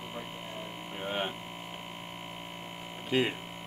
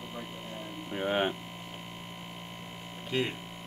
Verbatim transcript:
Look at that. Dude.